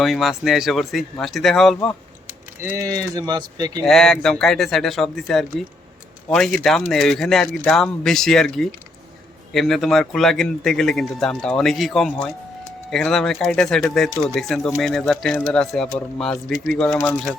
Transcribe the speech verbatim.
আমি মাছ নিয়ে এসে পড়ছি, মাছটি দেখা অল্প এই যে মাছ প্যাকিং একদম কাইটে সাইডে সব দিছে আর কি। অনেকই দাম নেই ওইখানে আর কি, দাম বেশি আর কি। এমনি তোমার খোলা কিনতে গেলে কিন্তু দামটা অনেকই কম হয়, এখানে তো আমরা কাইটে সাইডে দেয়। তো দেখছেন তো ম্যানেজার ট্যানেজার আছে, তারপর মাছ বিক্রি করার মানুষ আছে।